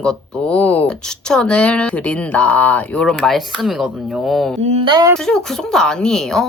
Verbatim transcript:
것도 추천을 드린다 이런 말씀이거든요. 근데 굳이 뭐 그 정도 아니에요.